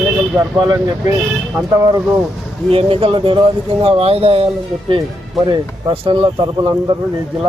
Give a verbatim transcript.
ఎన్నికలు జరపాలని చెప్పి అంతవరకు ఈ ఎన్నికలు నిరవధికంగా వాయిదా వేయాలని చెప్పి మరి ప్రశ్నల తరపున అందరూ ఈ జిల్లా